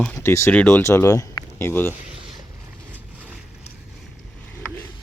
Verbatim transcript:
तिसरी डोल चालू आहे. ही बघा